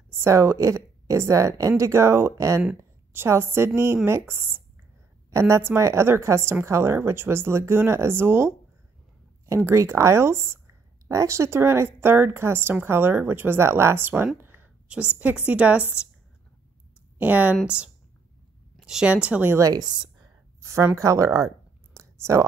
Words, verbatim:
So it is an indigo and chalcedony mix. And that's my other custom color, which was Laguna Azul and Greek Isles. I actually threw in a third custom color, which was that last one, which was Pixie Dust and Chantilly Lace from Color Art. So